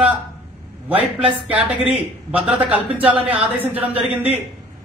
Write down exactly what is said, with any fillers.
Why plus category భద్రత కల్పించాలని ఆదేశించడం జరిగింది.